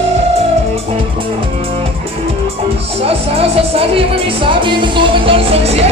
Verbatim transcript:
สาวๆสาวๆที่ยังไม่มีสามีเป็นตัวเป็นตนส่งเสียง